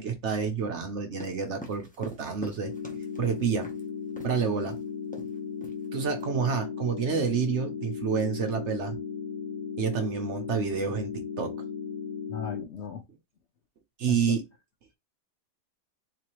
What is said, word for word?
que está es llorando y tiene que estar cortándose, porque pilla, párale bola. Tú sabes, como, ajá, como tiene delirio de influencer la pela, ella también monta videos en TikTok. Ay, no. Y